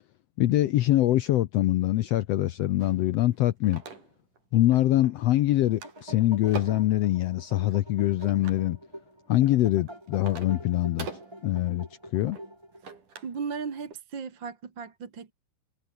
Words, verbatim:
Bir de işin o iş ortamından, iş arkadaşlarından duyulan tatmin. Bunlardan hangileri senin gözlemlerin, yani sahadaki gözlemlerin hangileri daha ön planda e, çıkıyor? Bunların hepsi farklı farklı tek